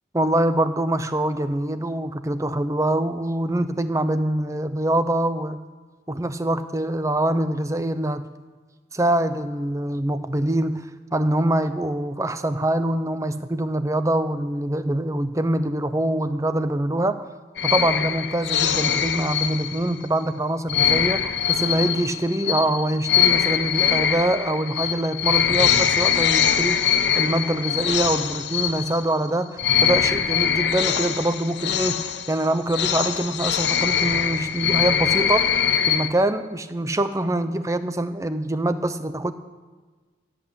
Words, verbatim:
والله برضو مشروع جميل وفكرته حلوة، وإن أنت تجمع بين الرياضة و... وفي نفس الوقت العوامل الغذائية اللي هتساعد المقبلين على إن هم يبقوا في أحسن حال، وإن هم يستفيدوا من الرياضة وال- والجيم اللي بيروحوه والرياضة اللي بيعملوها. فطبعا ده ممتازة جدا، أنت تجمع بين الاتنين، تبقى عندك العناصر الغذائية. بس اللي هيجي يشتري اه هو هيشتري مثلا الأداء أو الحاجة اللي هيتمرن فيها، وفي نفس الوقت هيشتري المادة الغذائية أو البروتين اللي هيساعده على ده. فده شيء جميل جدا. وكده انت برضو ممكن ايه، يعني انا ممكن اضيف عليك ان احنا اصلا حتى ممكن نش- نجيب حاجات بسيطه في المكان. مش مش شرط ان احنا نجيب حاجات مثلا الجيمات بس اللي تاخد